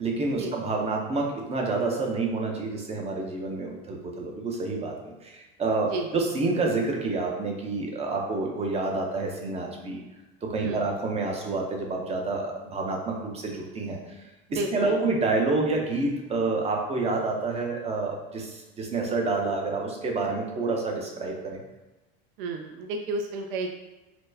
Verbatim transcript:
लेकिन उसका भावनात्मक इतना ज़्यादा असर नहीं होना चाहिए जिससे हमारे जीवन में उथल-पुथल हो, बिल्कुल सही बात है। अ, जी। जो सीन का ज़िक्र किया आपने कि अ, आपको वो याद आता है सीन आज भी, तो कई बार हुँ, आँखों में आँसू आते हैं जब आप ज़्यादा भावनात्मक रूप से जुड़ती हैं। इसके बिल्कुल। अलावा कोई डायलॉग या गीत अ, आपको याद आता है अ, जिस जिसने असर डाला? अगर आप उसके बारे में थोड़ा-सा डिस्क्राइब करें। हुँ, देखिए उस फ़िल्म का एक